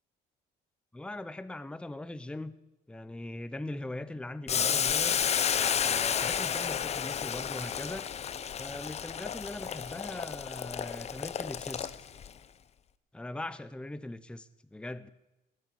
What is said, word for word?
والله انا بحب عامه اروح الجيم، يعني ده من الهوايات اللي عندي من وانا صغير. آه، بحب الجيم وبحب المشي برضه وهكذا. فمن التمرينات اللي انا بحبها آه، تمرينة التشيست. انا بعشق تمرينة التشيست بجد.